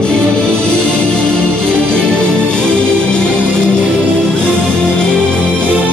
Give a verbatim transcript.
(no speech)